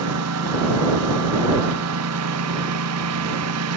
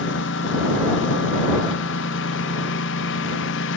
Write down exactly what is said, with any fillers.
(no speech)